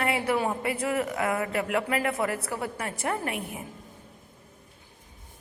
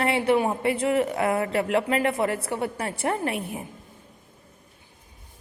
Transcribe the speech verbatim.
है तो वहाँ पे जो डेवलपमेंट है फॉरेस्ट का वो इतना अच्छा नहीं है।